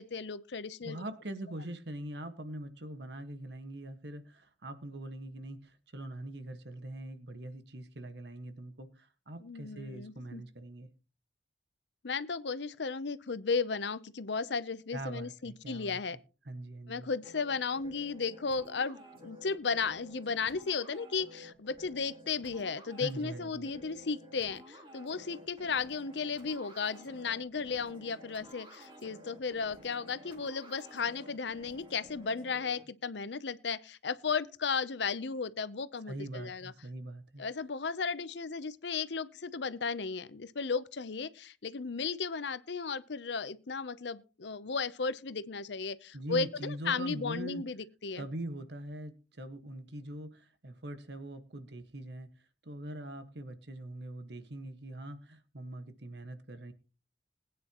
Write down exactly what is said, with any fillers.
थे लोग ट्रेडिशनल तो जो आप कैसे कोशिश करेंगी? आप अपने बच्चों को बना के खिलाएँगी या फिर आप उनको बोलेंगी कि नहीं चलो नानी के घर चलते हैं, एक बढ़िया-सी चीज़ खिला के लाएँगे तुमको? आप कैसे इसको हुँ। मैनेज करेंगे? मैं तो कोशिश करूँगी खुद भी बनाऊँ क्योंकि बहुत सारी रेसिपीज़ क्या तो मैंने बात है! सीख ही क्या लिया बात है। है। हाँ जी, हाँ मैं जी। खुद से बनाऊँगी देखो और सिर्फ़ बना ये बनाने से ये होता है ना कि बच्चे देखते भी हैं, तो हाँ जी, देखने हाँ से वो जी। धीरे-धीरे सीखते हैं। तो वो सीख के फिर आगे उनके लिए भी होगा, जैसे मैं नानी घर ले आऊँगी या फिर वैसे चीज़ तो फिर अ, क्या होगा कि वो लोग बस खाने पे ध्यान देंगे, कैसे बन रहा है, कितना मेहनत लगता है, एफर्ट्स का जो वैल्यू होता है वो कम होते सही चला बात है, जाएगा। सही बात है। ऐसा बहुत सारा डिशेज़ है जिस पे एक लोग से तो बनता नहीं है, जिस पे लोग चाहिए लेकिन मिल के बनाते हैं और फिर अ, इतना मतलब अ, वो एफर्ट्स भी दिखना चाहिए। वो जी, एक होता है ना चीज़ों का फैमिली मोल बॉन्डिंग भी दिखती है। तभी होता है जब उनकी जो एफ़र्ट्स हैं वो आपको देखी जाएँ। तो अगर आपके बच्चे जो होंगे वो देखेंगे कि हाँ, मम्मा कितनी मेहनत कर रही